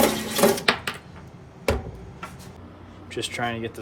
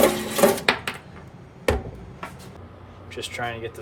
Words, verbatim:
Just trying to get the